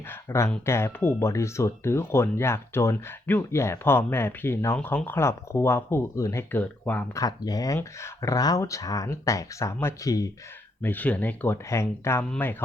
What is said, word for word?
รังแกผู้บริสุทธิ์หรือคนยากจนยุแย่พ่อแม่พี่น้องของครอบครัวผู้อื่นให้เกิดความขัดแย้งร้าวฉานแตกสามัคคีไม่เชื่อในกฎแห่งกรรมไม่